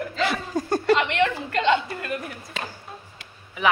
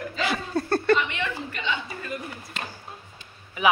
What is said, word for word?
আমি ওর মুখে লাথি মেরে দিয়েছি।